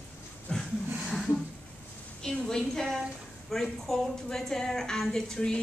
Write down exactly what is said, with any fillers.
In winter, very cold weather and the trees